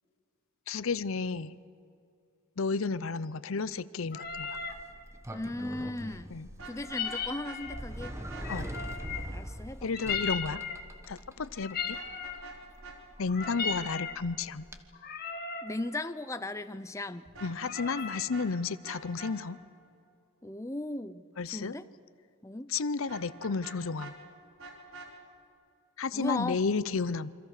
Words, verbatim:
두 개 중에 너 의견을 말하는 거야. 밸런스 게임 같은 거야. 음, 두 개 중에 무조건 하나 선택하기? 어. 알았어, 해봐. 예를 들어 이런 거야. 자, 첫 번째 해볼게. 냉장고가 나를 감시함. 냉장고가 나를 감시함. 응, 하지만 맛있는 음식 자동 생성. 오. 벌스. 어? 침대가 내 꿈을 조종함. 하지만 우와. 매일 개운함.